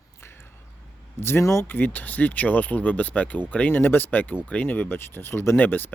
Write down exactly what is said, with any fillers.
Дзвінок від слідчого Служби безпеки України, небезпеки України, вибачте, Служби небезпеки.